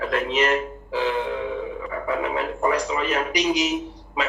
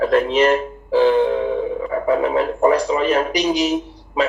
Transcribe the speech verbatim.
adanya eh, apa namanya kolesterol yang tinggi,